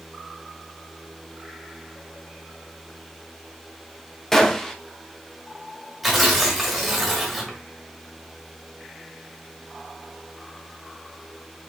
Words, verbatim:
(no speech)